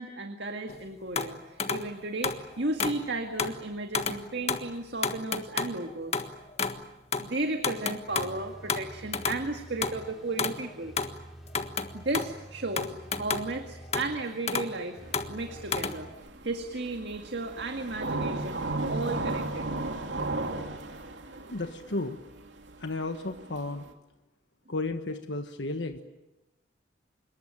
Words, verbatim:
and courage in Korea. Even today, you see tigers images in paintings, souvenirs, and logos. They represent power, protection, and the spirit of the Korean people. This shows how myths and everyday life mix together. History, nature, and imagination all connected. That's true. And I also found Korean festivals really